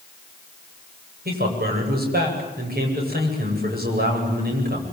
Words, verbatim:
He thought Bernard was back and came to thank him for his allowing him an income.